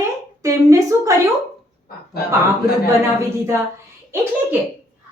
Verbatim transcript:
તેમને શું કર્યું? પાપરૂપ બનાવી દીધા. એટલે કે